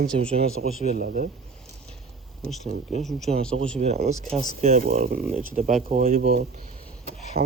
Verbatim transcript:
Qancha shuncha narsa qo'shib beriladi. Boshlangan shuncha narsa qo'shib beramiz. Kaska bor, bunun ichida bakoyi bor.